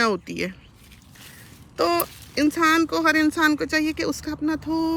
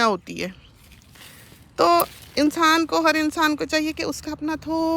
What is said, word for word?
होती है। तो इंसान को हर इंसान को चाहिए कि उसका अपना थोड़ा